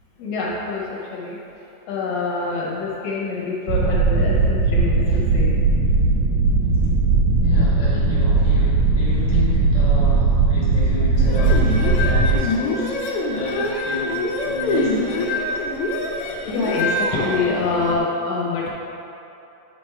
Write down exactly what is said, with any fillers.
Yeah, of course, actually. Uh, the scale may differ, but the essence remains the same. Yeah, uh, you you you think uh, in the future uh, A I is forced uh, you replace the people? Yeah, yes, actually. Uh, uh, but